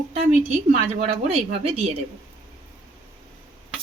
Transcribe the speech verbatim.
পুরটা আমি ঠিক মাঝ বরাবর এইভাবে দিয়ে দেব।